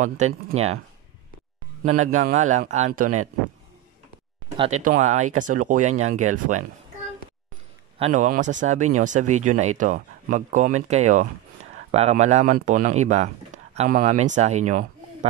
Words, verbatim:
content niya na nagngangalang Antoinette. At ito nga ay kasalukuyan niyang girlfriend. Ano ang masasabi nyo sa video na ito? Mag-comment kayo para malaman po ng iba ang mga mensahe nyo